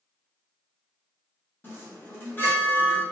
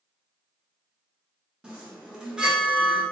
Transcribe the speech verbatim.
(no speech)